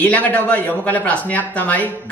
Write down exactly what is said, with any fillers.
ඊළඟට ඔබ යොමු කළ ප්‍රශ්නයක් තමයි